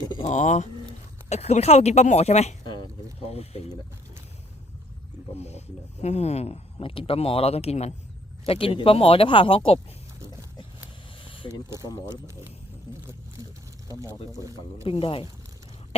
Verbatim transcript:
อ๋อคือมันเข้ามากินปลาหมอใช่ไหมอ่าเห็นท้องมันตีนะกินปลาหมอกินนะอืมมันกินปลาหมอเราต้องกินมันจะกินปลาหมอจะผ่าท้องกบเคยเห็นกบปลาหมอหรือเปล่าปลาหมอไปเปิดฝั่งนู้นปิ้งได้